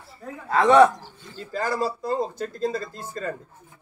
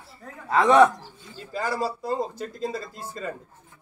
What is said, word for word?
ఈ పేడ మొత్తం ఒక చెట్టు కిందకి తీసుకురండి.